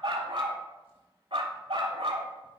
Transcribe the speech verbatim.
(no speech)